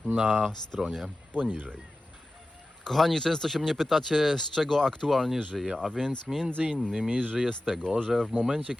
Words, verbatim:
na stronie poniżej. Kochani, często się mnie pytacie, z czego aktualnie żyję, a więc między innymi żyję z tego, że w momencie,